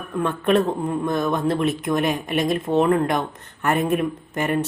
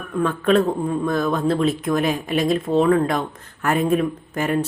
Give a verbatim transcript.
മക്കൾ വന്ന് വിളിക്കും അല്ലേ, അല്ലെങ്കിൽ ഫോൺ ഉണ്ടാവും, ആരെങ്കിലും പേരൻസ്